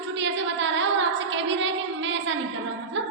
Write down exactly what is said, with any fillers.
छुट्टी ऐसे बता रहा है और आपसे कह भी रहा है कि मैं ऐसा नहीं कर रहा हूँ, मतलब